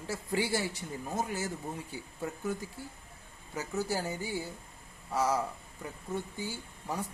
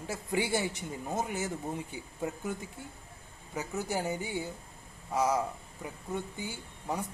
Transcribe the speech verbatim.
అంటే ఫ్రీగా ఇచ్చింది. నోరు లేదు భూమికి. ప్రకృతికి ప్రకృతి అనేది ఆ ప్రకృతి మన